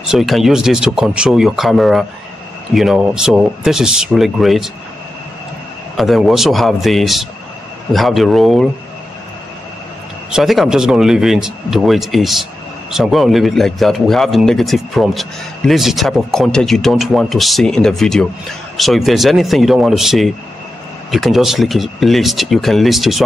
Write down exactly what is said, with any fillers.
So you can use this to control your camera, you know, so this is really great. And then we also have this, we have the roll. So I think I'm just going to leave it the way it is. So I'm going to leave it like that. We have the negative prompt. This is the type of content you don't want to see in the video. So if there's anything you don't want to see, you can just click it, list. You can list it. So